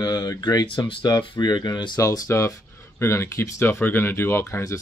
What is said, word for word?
Uh, grade some stuff. We are going to sell stuff. We're going to keep stuff. We're going to do all kinds of